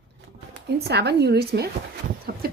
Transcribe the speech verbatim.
in seven units में सबसे